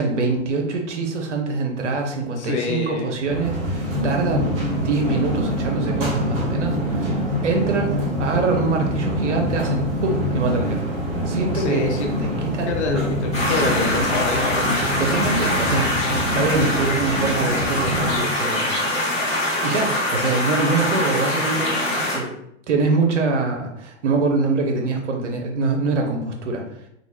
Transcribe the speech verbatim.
veintiocho hechizos antes de entrar, cincuenta y cinco sí. pociones, tardan diez minutos echándose cosas más o menos. Entran, agarran un martillo gigante, hacen pum y matan al jefe. Siempre sí. que si te quitan el de los y ya, tienes mucha, no me acuerdo el nombre que tenías cuando tenías, no, no era compostura.